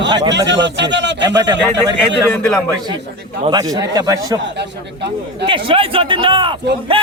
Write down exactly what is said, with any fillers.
এই